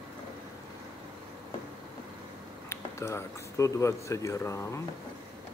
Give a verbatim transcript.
Так, сто двадцать грамм.